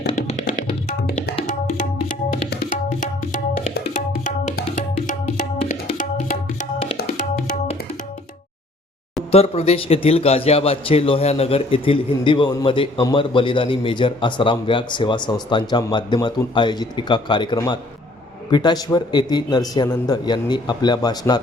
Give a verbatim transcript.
उत्तर प्रदेश येथील गाझियाबादचे लोहियानगर येथील हिंदी भवनमध्ये अमर बलिदानी मेजर आसाराम व्याग सेवा संस्थांच्या माध्यमातून आयोजित एका कार्यक्रमात पीठाश्वर येथील नरसिंहानंद यांनी आपल्या भाषणात